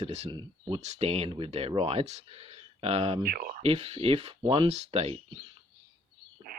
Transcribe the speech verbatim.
citizen would stand with their rights. Um, sure. If if one state